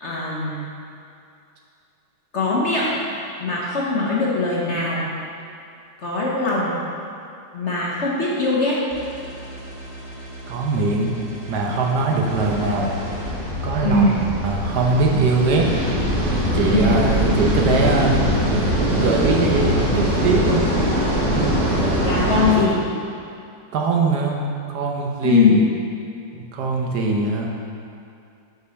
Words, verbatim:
Ờm, có miệng mà không nói được lời nào, có lòng mà không biết yêu ghét. Có miệng mà không nói được lời nào, có lòng mà không biết yêu ghét. Chị chị có thể gợi ý chút xíu không? Là con gì? Con hả? Con gì? Con gì hả?